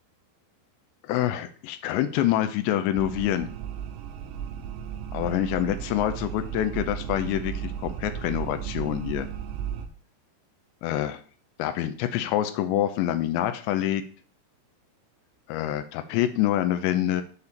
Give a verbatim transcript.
Äh, ich könnte mal wieder renovieren. Aber wenn ich am letzten Mal zurückdenke, das war hier wirklich komplett Renovation hier. Äh, Da habe ich einen Teppich rausgeworfen, Laminat verlegt, äh, Tapeten neu an der Wände.